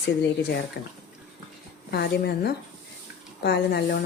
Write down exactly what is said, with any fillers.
ഇതിലേക്ക് ചേർക്കണം. ആദ്യമേ ഒന്ന് പാല് നല്ലോണം